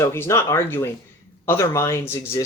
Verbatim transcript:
So he's not arguing other minds exist